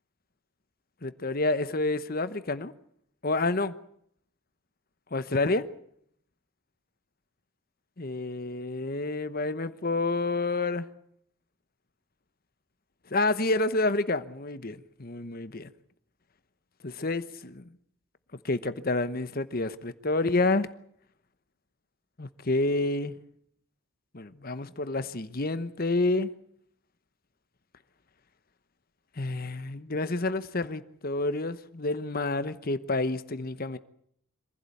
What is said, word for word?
Pretoria, eso es Sudáfrica, ¿no? O, ah, no. ¿Australia? Eh, voy a irme por... Ah, sí, era Sudáfrica. Muy bien, muy, muy bien. Entonces, ok, capital administrativa es Pretoria. Ok. Bueno, vamos por la siguiente. Eh, gracias a los territorios del mar, ¿qué país técnicamente